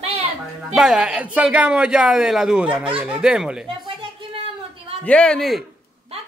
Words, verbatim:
Vaya, vaya, salgamos ya de la duda, Nayeli. Démosle. Después de aquí me va a motivar. Jenny.